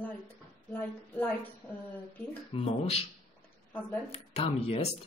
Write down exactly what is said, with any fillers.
Light, light, light uh, pink. Mąż. Husband. Tam jest